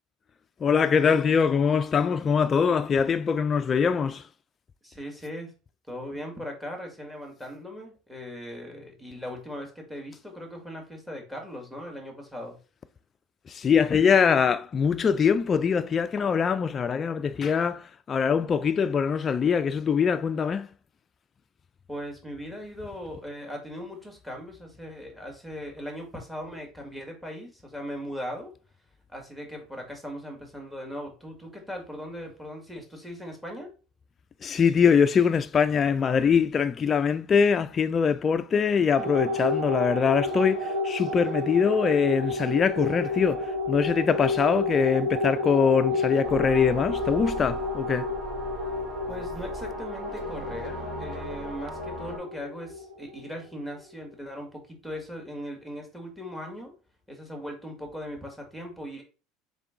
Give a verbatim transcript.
Hola, ¿qué tal, tío? ¿Cómo estamos? ¿Cómo va todo? Hacía tiempo que no nos veíamos. Sí, sí, todo bien por acá, recién levantándome. eh, y la última vez que te he visto creo que fue en la fiesta de Carlos, ¿no? El año pasado. Sí, hace ya mucho tiempo, tío. Hacía que no hablábamos. La verdad que me apetecía hablar un poquito y ponernos al día. ¿Qué es tu vida? Cuéntame. Pues mi vida ha ido, eh, ha tenido muchos cambios. Hace, hace, el año pasado me cambié de país, o sea, me he mudado. Así de que por acá estamos empezando de nuevo. ¿Tú, tú qué tal? ¿Por dónde, por dónde sigues? ¿Tú sigues en España? Sí, tío, yo sigo en España, en Madrid, tranquilamente, haciendo deporte y aprovechando, la verdad. Ahora estoy súper metido en salir a correr, tío. No sé si a ti te ha pasado que empezar con salir a correr y demás. ¿Te gusta o qué? Pues no exactamente correr, eh, más que todo lo que hago es eh, ir al gimnasio, entrenar un poquito eso en el, en este último año, eso se ha vuelto un poco de mi pasatiempo y